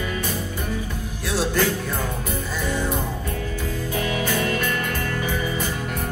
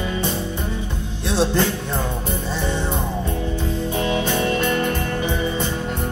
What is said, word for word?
You're a big young now.